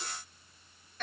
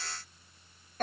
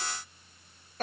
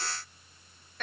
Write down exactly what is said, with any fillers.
(no speech)